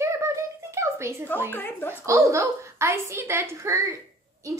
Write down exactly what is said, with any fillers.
care about anything else, basically. Okay, that's cool. Although I see that her